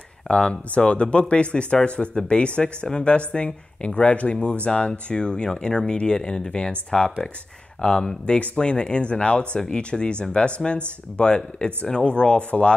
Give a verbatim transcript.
Um, so the book basically starts with the basics of investing and gradually moves on to, you know, intermediate and advanced topics. Um, they explain the ins and outs of each of these investments, but it's an overall philosophy